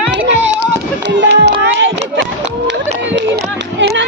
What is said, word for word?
ਇਹਨਾਂ